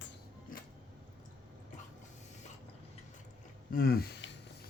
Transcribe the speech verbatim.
Mm.